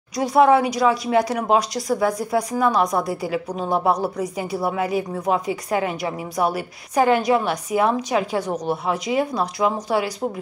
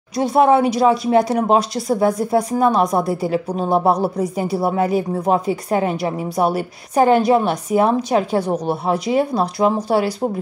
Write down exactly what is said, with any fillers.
Culfa rayon icra hakimiyyətinin başçısı vəzifəsindən azad edilib. Bununla bağlı Prezident İlham Əliyev müvafiq sərəncam imzalayıb. Sərəncamla Siyam Çərkəzoğlu Hacıyev Naxçıvan Muxtar Respublikası